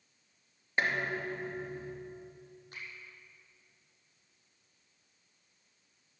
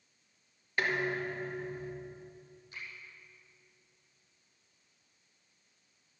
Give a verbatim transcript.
(no speech)